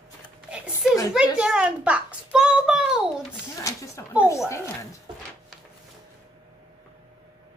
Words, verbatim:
It says I right just, there on the box. Four molds. Yeah, I just don't Four. understand.